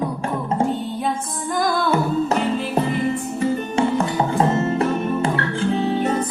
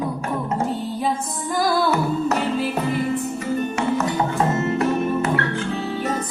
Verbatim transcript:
করিয়া